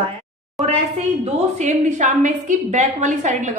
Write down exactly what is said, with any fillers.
और ऐसे ही दो सेम निशान में इसकी बैक वाली साइड लगा